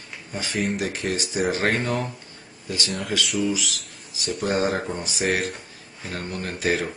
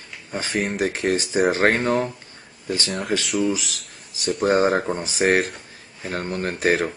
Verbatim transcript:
a fin de que este reino del Señor Jesús se pueda dar a conocer en el mundo entero.